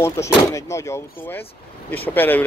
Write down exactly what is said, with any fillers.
Pontosítani egy nagy autó ez, és ha beleül